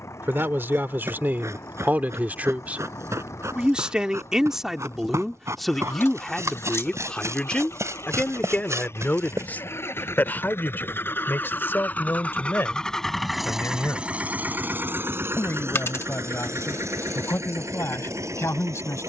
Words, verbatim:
for that was the officer's name, halted his troops. Were you standing inside the balloon so that you had to breathe hydrogen? Again and again I have noted this, that hydrogen makes itself known to men when they're near it. Who are you, Rebel? Cried the officer. The quicker the flash, Calhoun snatched